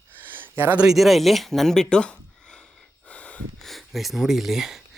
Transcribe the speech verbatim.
ಯಾರಾದರೂ ಇದ್ದೀರಾ ಇಲ್ಲಿ ನನ್ನ ಬಿಟ್ಟು? ಗೈಸ್ ನೋಡಿ ಇಲ್ಲಿ